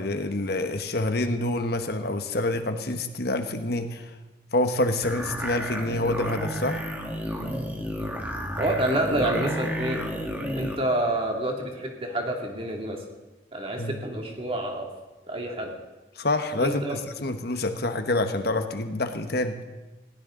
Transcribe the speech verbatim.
الشهرين دول مثلا او السنه دي خمسين ستين الف جنيه، فوفر السنه دي ستين الف جنيه. هو ده الهدف صح؟ اه يعني لا يعني مثلا ايه، انت دلوقتي بتحب حاجه في الدنيا دي مثلا، يعني عايز تفتح مشروع في اي حاجه، صح، لازم وانت تستثمر فلوسك صح كده عشان تعرف تجيب دخل تاني.